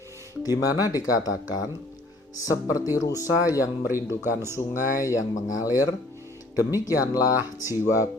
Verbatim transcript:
di mana dikatakan, seperti rusa yang merindukan sungai yang mengalir, demikianlah jiwa